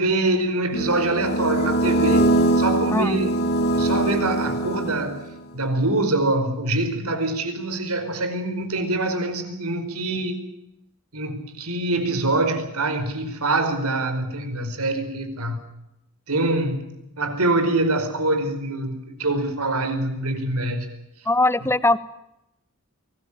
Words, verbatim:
ele num episódio aleatório na T V, só por ver, só vendo a, a cor da, da blusa, o, o jeito que ele está vestido, você já consegue entender mais ou menos em que, em que episódio que está, em que fase da, da série que ele está. Tem um, uma teoria das cores no, que eu ouvi falar ali do Breaking Bad. Olha, que legal.